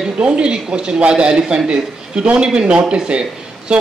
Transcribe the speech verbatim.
You don't really question why the elephant is. You don't even notice it.